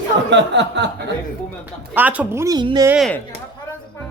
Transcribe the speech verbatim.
아, 저 문이 있네.